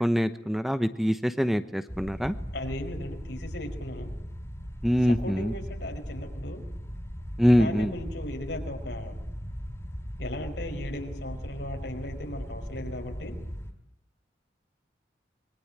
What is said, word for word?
కొన్ని నేర్చుకున్నారా? అవి తీసేసే నేర్చేసుకున్నారా? అదేం లేదండి. తీసేసే నేర్చుకున్నాను. హుహు. సపోర్టింగ్ వాయిస్ అంటే అది చిన్నప్పుడు. హ్మ్. కానీ హ్మ్. కొంచెం ఎదిగాక ఒక ఎలా అంటే ఏడు, ఎనిమిది సంవత్సరాలు ఆ టైంలో అయితే మనకు అవసరం లేదు కాబట్టి